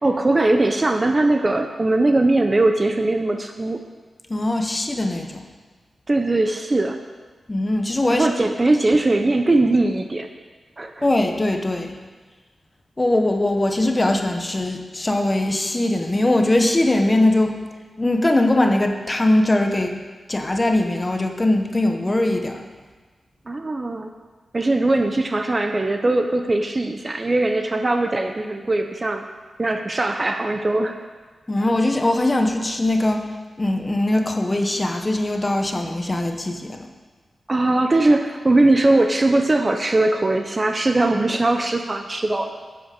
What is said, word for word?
哦，口感有点像，但它那个我们那个面没有碱水面那么粗。哦，细的那种。对对，细的。嗯，其实我也是。然后碱感觉碱水面更硬一点。对对对，我我我我我其实比较喜欢吃稍微细一点的面，因为我觉得细一点的面它就嗯更能够把那个汤汁儿给夹在里面，然后就更更有味儿一点儿。啊，而且如果你去长沙玩，感觉都都可以试一下，因为感觉长沙物价也不是很贵，不像不像什么上海、杭州。嗯，我就想我很想去吃那个嗯嗯那个口味虾，最近又到小龙虾的季节了。啊！但是我跟你说，我吃过最好吃的口味虾是在我们学校食堂吃到的。